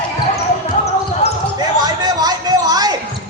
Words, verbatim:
Mê hoài, mê hoài, mê hoài.